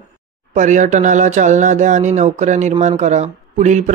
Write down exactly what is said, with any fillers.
पर्यटनाला चालना द्या आणि नोकऱ्या निर्माण करा. पुढील